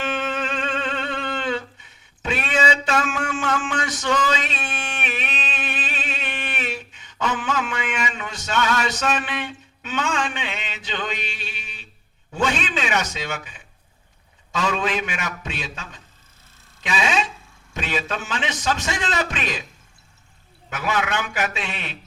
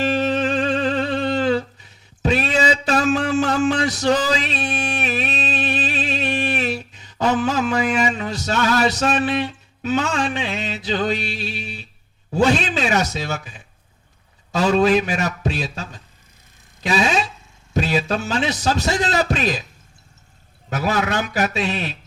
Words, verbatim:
प्रियतम मम सोई ओ मम अनुशासन माने जोई। वही मेरा सेवक है और वही मेरा प्रियतम है। क्या है? प्रियतम माने सबसे ज्यादा प्रिय। भगवान राम कहते हैं